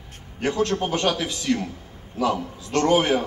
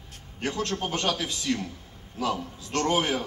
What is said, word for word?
Я хочу побажати всім нам здоров'я,